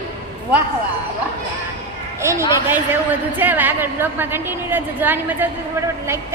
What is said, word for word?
વાહ વાહ વાહ. એની ગાઈઝ એવું બધું છે. હવે આગળ બ્લોગમાં કન્ટિન્યુ રહેજો. જો આની મજા આવતી ફટાફટ લાઈક